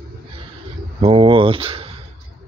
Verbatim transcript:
Вот.